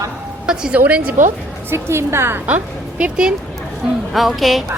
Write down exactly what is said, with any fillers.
How much is orange boat? sixteen baht. Huh? fifteen? Mm. Oh, okay.